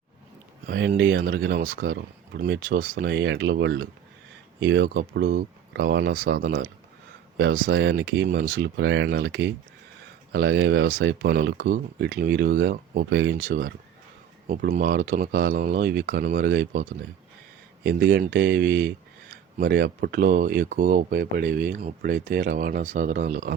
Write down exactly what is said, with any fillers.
Hi అండి, అందరికీ నమస్కారం. ఇప్పుడు మీరు చూస్తున్న ఈ ఎడ్ల బళ్ళు ఇవి ఒకప్పుడు రవాణా సాధనాలు. వ్యవసాయానికి, మనుషుల ప్రయాణాలకి, అలాగే వ్యవసాయ పనులకు వీటిని విరివిగా ఉపయోగించేవారు. ఇప్పుడు మారుతున్న కాలంలో ఇవి కనుమరుగైపోతున్నాయి. ఎందుకంటే ఇవి మరి అప్పట్లో ఎక్కువగా ఉపయోగపడేవి. ఇప్పుడైతే రవాణా సాధనాలు